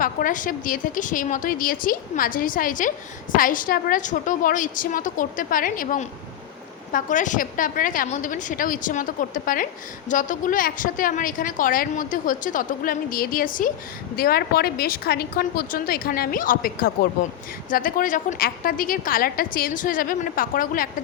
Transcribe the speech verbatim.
পাকোড়ার shape দিয়ে থাকি সেই মতোই দিয়েছি, মাঝারি সাইজের। সাইজটা আপনারা ছোটো বড় ইচ্ছে মতো করতে পারেন এবং পাকোড়ার শেপটা আপনারা কেমন দেবেন সেটাও ইচ্ছে মতো করতে পারেন। যতগুলো একসাথে আমার এখানে কড়াইয়ের মধ্যে হচ্ছে ততগুলো আমি দিয়ে দিয়েছি। দেওয়ার পরে বেশ খানিকক্ষণ পর্যন্ত এখানে আমি অপেক্ষা করব, যাতে করে যখন একটা দিকের কালারটা চেঞ্জ হয়ে যাবে, মানে পাকোড়াগুলো একটা